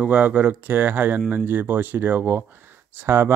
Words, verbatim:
누가 그렇게 하였는지 보시려고 사방